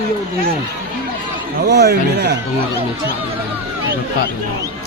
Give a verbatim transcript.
Yo, tunggu. Awal ni lah. Tunggu ni cak. Dapat ni.